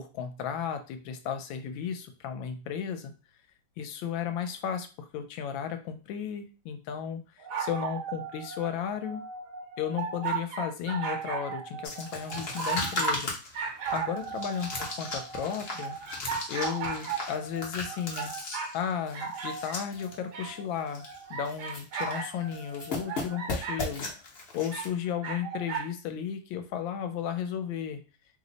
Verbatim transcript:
por contrato e prestava serviço para uma empresa, isso era mais fácil, porque eu tinha horário a cumprir, então se eu não cumprisse o horário, eu não poderia fazer em outra hora, eu tinha que acompanhar o ritmo da empresa. Agora, trabalhando por conta própria, eu, às vezes, assim, né? Ah, de tarde eu quero cochilar, dar um, tirar um soninho, eu vou tirar um cochilo. Ou surge algum imprevisto ali que eu falo, ah, vou lá resolver.